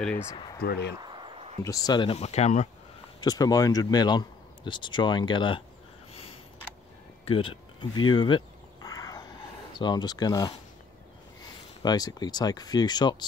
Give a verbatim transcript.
It is brilliant. I'm just setting up my camera. Just put my one hundred mil on just to try and get a good view of it. So I'm just gonna basically take a few shots